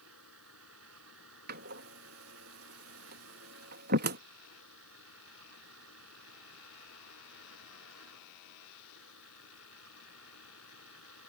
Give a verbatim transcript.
(no speech)